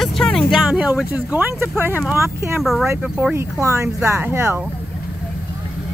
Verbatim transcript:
He's turning downhill, which is going to put him off camber right before he climbs that hill.